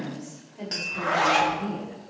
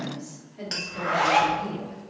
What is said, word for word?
friends had discovered the idea.